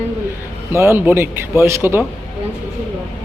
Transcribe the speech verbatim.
নয়ন বণিক, বয়স কত?